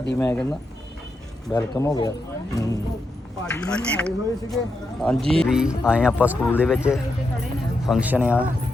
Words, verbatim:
ਦੀ ਮੈਂ ਕਹਿੰਦਾ ਵੈਲਕਮ ਹੋ ਗਿਆ। ਹਾਂਜੀ ਵੀ ਆਏ ਆਪਾਂ ਸਕੂਲ ਦੇ ਵਿੱਚ ਫੰਕਸ਼ਨ ਆ